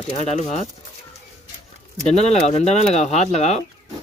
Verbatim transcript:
यहाँ डालो हाथ, डंडा ना लगाओ, डंडा ना लगाओ, हाथ लगाओ।